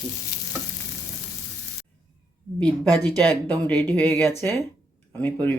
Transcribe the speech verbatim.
bit ভাজিটা একদম ready হয়ে গেছে, আমি পরি